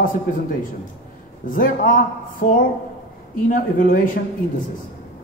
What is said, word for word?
representation. There are four inner evaluation indices.